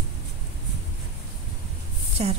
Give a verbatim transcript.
cara